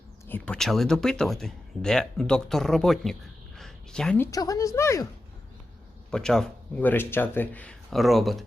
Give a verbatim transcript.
І почали допитувати, де доктор Роботнік. «Я нічого не знаю», – почав верещати робот.